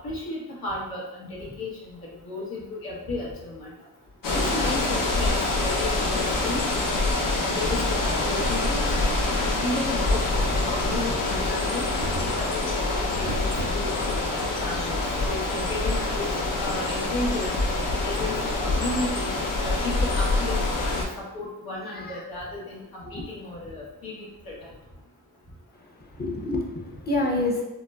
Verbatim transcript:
appreciate the hard work and dedication that goes into every achievement. Even such friends rely on their instinct to discover opportunities, even though outcomes are random. Supporting opportunities builds trust and creates uh, engages a sense of community where people uplift and support one another rather than competing or uh, feeling threatened. Yeah, yes.